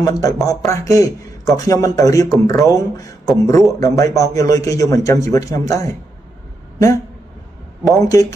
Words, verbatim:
mình tự bỏ pra kê còn nhóm mình tự riêng cùng rôn cùng ruộng đầm bay bao nhiêu lôi kia vô mình chăm chỉ vật nhóm tay nè bong chơi